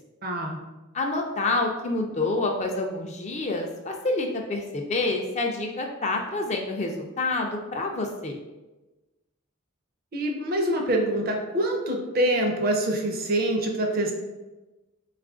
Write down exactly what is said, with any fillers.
Ah, anotar o que mudou após alguns dias facilita perceber se a dica está trazendo resultado para você. E mais uma pergunta: quanto tempo é suficiente para testar